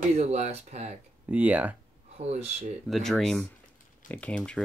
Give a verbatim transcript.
Be the last pack. Yeah. Holy shit. The nice. Dream. It came true.